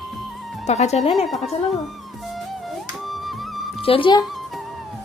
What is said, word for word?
পাখা চালায় না, পাখা চালাবো, চলছে।